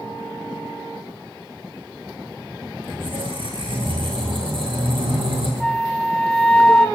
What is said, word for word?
(no speech)